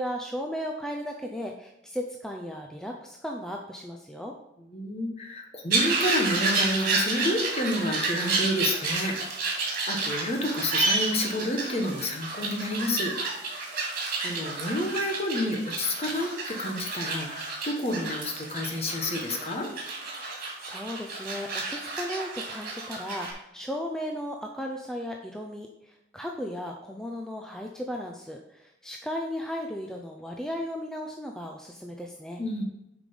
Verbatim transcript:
や照明を変えるだけで季節感やリラックス感がアップしますよ。うーん、小物から模様替えを始めるっていうのが気が楽いいですね。あと、色とか素材を絞るっていうのも参考になります。あの、模様替え後に落ち着かないって感じたら、どこを見直すと改善しやすいですか？そうですね。落ち着かないと感じたら、照明の明るさや色味、家具や小物の配置バランス、視界に入る色の割合を見直すのがおすすめですね。うん。